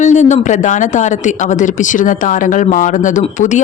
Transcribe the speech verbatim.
ിൽ നിന്നും പ്രധാന താരത്തെ അവതരിപ്പിച്ചിരുന്ന താരങ്ങൾ മാറുന്നതും പുതിയ